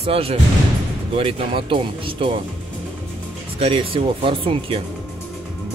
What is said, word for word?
Сажи говорит нам о том, что, скорее всего, форсунки